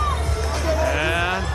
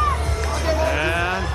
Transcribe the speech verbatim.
And